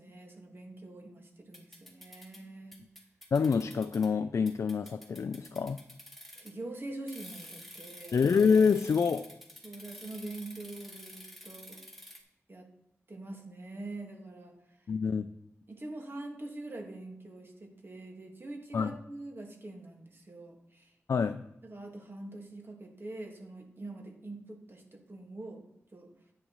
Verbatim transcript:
ね、その勉強を今してるんですよね。何の資格の勉強なさってるんですか？行政書士になりたくて。えー、すごっ。そうだ、その勉強をずっとやってますね。だから、うん、一応もう半年ぐらい勉強してて、で、じゅういちがつが試験なんですよ。はい。だからあと半年かけて、その今までインプットした分をちょ